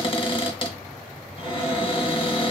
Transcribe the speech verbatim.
(no speech)